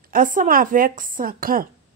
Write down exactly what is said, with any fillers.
Ensemble avec cinq ans.